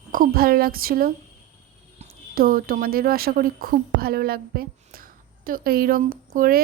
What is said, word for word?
খুব ভালো লাগছিল। তো তোমাদেরও আশা করি খুব ভালো লাগবে। তো এইরকম করে